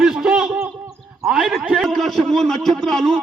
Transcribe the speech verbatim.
ఆయన కేవలం నక్షత్రాలు